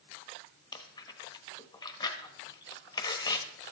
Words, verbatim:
(no speech)